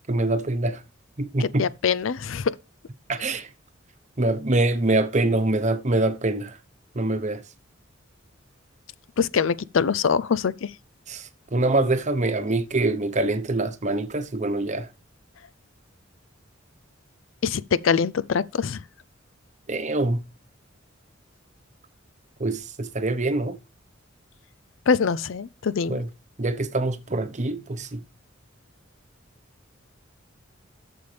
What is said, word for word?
que me da pena. que te apenas. Me, me, me apeno, me da, me da pena. No me veas. Pues que me quito los ojos o qué. Tú nada más déjame a mí que me caliente las manitas y bueno, ya. ¿Y si te caliento otra cosa? Damn, pues estaría bien, ¿no? Pues no sé, tú dime. Bueno, ya que estamos por aquí, pues sí.